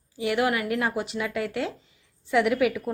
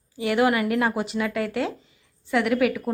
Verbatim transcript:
ఏదోనండి నాకు వచ్చినట్టయితే సదిరి పెట్టుకున్నాను.